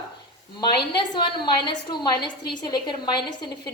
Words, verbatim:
minus one, minus two, minus three से लेकर minus infinity